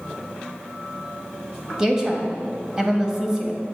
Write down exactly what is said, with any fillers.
Dear child, ever most sincere.